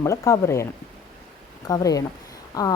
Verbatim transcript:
നമ്മൾ കവർ ചെയ്യണം കവർ ചെയ്യണം